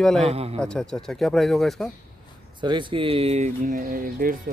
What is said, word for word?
वाला है। अच्छा अच्छा अच्छा, क्या प्राइस होगा इसका सर? इसकी डेढ़ सौ